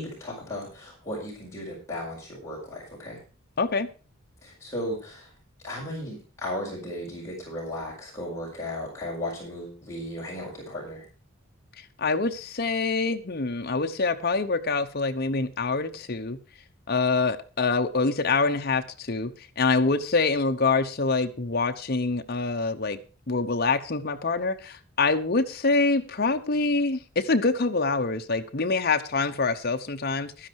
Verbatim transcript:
talk about what you can do to balance your work life, okay? Okay. So, how many hours a day do you get to relax, go work out, kind of watch a movie, you know, hang out with your partner? I would say, hmm, I would say I probably work out for like maybe an hour to two, uh, uh, or at least an hour and a half to two. And I would say in regards to like watching, uh, like we're relaxing with my partner, I would say probably it's a good couple hours. Like we may have time for ourselves sometimes.